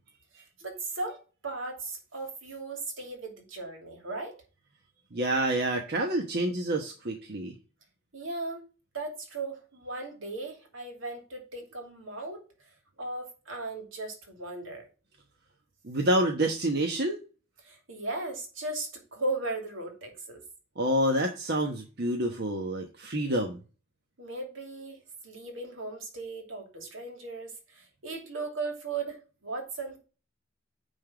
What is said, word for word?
But some parts of you stay with the journey, right? Yeah, yeah, travel changes us quickly. Yeah, that's true. One day I went to take a mouth off and just wander. Without a destination? Yes, just go where the road takes us. Oh, that sounds beautiful, like freedom. Maybe sleep in homestay, talk to strangers, eat local food, watch sun